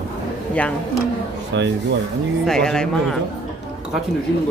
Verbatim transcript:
ยังใส่ด้วยอันนี้ใส่อะไรมั่งอ่ะ